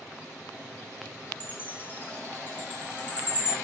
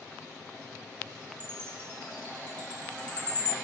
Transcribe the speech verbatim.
(no speech)